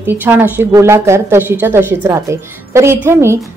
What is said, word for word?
ती छान अशी गोलाकार तशीच्या तशीच राहते। तर इथे मी